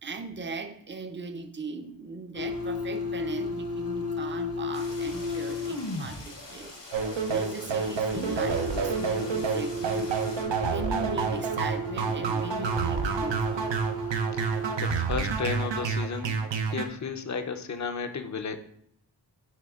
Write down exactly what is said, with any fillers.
And that uh, duality, that perfect balance between car, parks, and church in the marketplace, makes the city feel alive but also breathtaking. When you need excitement and when you need peace. The first train of the season here feels like a cinematic village.